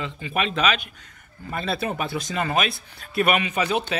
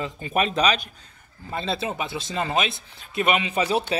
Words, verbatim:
com qualidade. Magnetron, patrocina nós, que vamos fazer o teste.